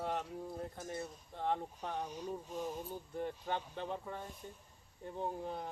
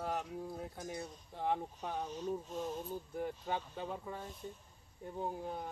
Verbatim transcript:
এখানে আলু হলুদ হলুদ ট্রাক ব্যবহার করা হয়েছে এবং